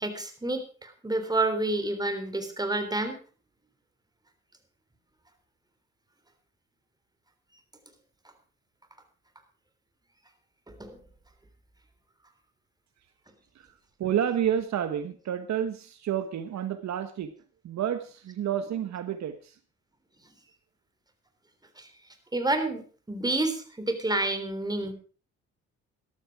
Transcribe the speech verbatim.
extinct before we even discover them? Polar bears starving, turtles choking on the plastic, birds losing habitats. Even bees declining.